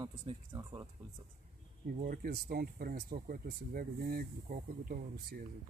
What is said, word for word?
усмивките на хората по лицата. Говорейки за световното първенство, което е след две години, доколко е готова Русия за